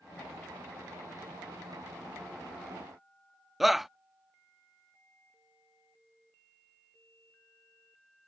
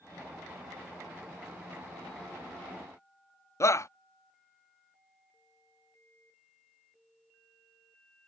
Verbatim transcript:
Ah!